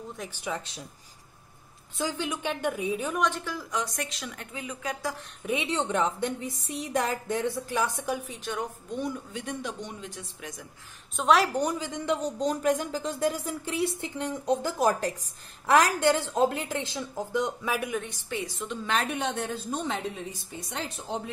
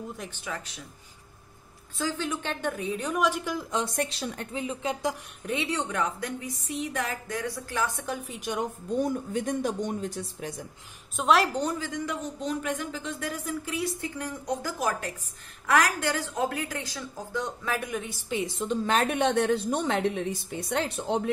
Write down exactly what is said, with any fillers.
tooth extraction. So if we look at the radiological uh, section, if we look at the radiograph, then we see that there is a classical feature of bone within the bone which is present. So why bone within the bone present? Because there is increased thickening of the cortex and there is obliteration of the medullary space. So the medulla, there is no medullary space, right? So obliteration